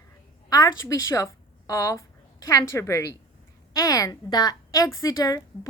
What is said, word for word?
Archbishop of Canterbury, and the Exeter